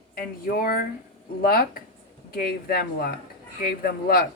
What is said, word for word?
And your luck gave them luck. Gave them luck.